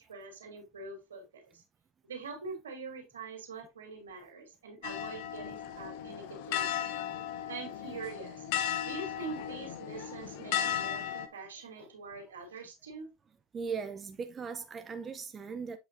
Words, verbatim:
stress and improve focus. They help me prioritize what really matters and avoid getting stuck in negativity. I'm curious, do you think these lessons make you more compassionate toward others too? Yes, because I understand that